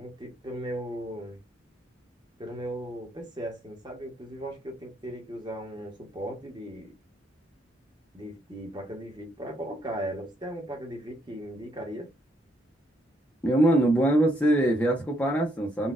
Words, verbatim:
pelo meu, pelo meu P C, assim, sabe? Inclusive, eu acho que eu tenho que ter que usar um suporte de, de, de placa de vídeo para colocar ela. Você tem alguma placa de vídeo que me indicaria? Meu mano, o bom é você ver as comparações, sabe?